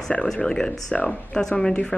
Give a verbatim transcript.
said it was really good. So that's what I'm gonna do for